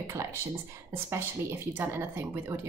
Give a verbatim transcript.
collections, especially if you've done anything with audio